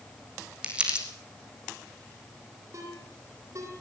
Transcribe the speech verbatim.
(no speech)